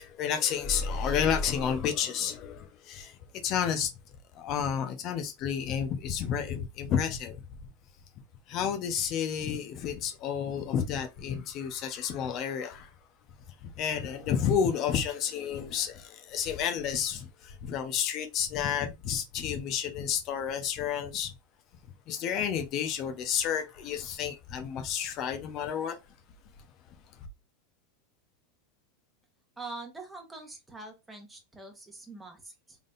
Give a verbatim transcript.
Relaxing or relaxing on beaches. It's honest. Uh, it's honestly im- it's re- impressive how the city fits all of that into such a small area, and uh, the food option seems seem endless, from street snacks to Michelin star restaurants. Is there any dish or dessert you think I must try no matter what? Uh, the Hong Kong style French toast is must.